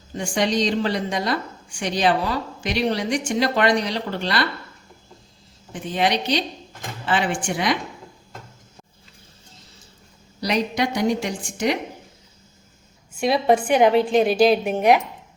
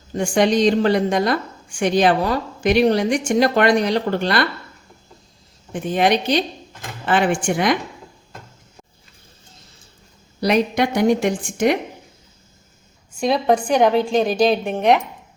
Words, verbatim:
இந்த சளி இருமல் இருந்தாலும் சரியாகும். பெரியவங்கலேருந்து சின்ன குழந்தைங்களும் கொடுக்கலாம். இது இறக்கி ஆற வச்சிடறேன். லைட்டாக தண்ணி தெளிச்சிட்டு சிவப்பரிசி ரவை இட்லி ரெடி ஆகிடுதுங்க.